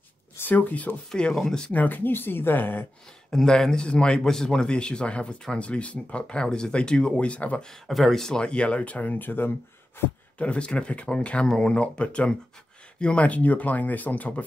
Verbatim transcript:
silky sort of feel on this. Now, can you see there and there? And this is my this is one of the issues I have with translucent powders, is they do always have a, a very slight yellow tone to them. Don't know if it's going to pick up on camera or not, but um, you imagine you applying this on top of